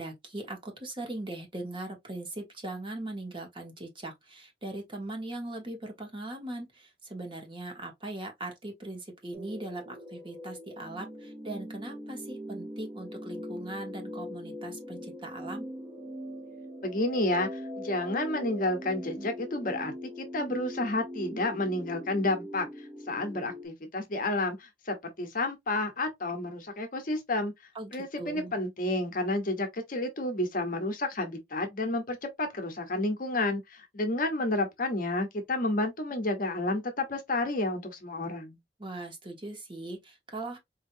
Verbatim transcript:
Lagi aku tuh sering deh dengar prinsip jangan meninggalkan jejak dari teman yang lebih berpengalaman. Sebenarnya apa ya arti prinsip ini dalam aktivitas di alam dan kenapa sih penting untuk lingkungan dan komunitas pencinta alam? Begini ya, jangan meninggalkan jejak itu berarti kita berusaha tidak meninggalkan dampak saat beraktivitas di alam, seperti sampah atau merusak ekosistem. Oh gitu. Prinsip ini penting karena jejak kecil itu bisa merusak habitat dan mempercepat kerusakan lingkungan. Dengan menerapkannya, kita membantu menjaga alam tetap lestari ya untuk semua orang. Wah, setuju sih. Kalau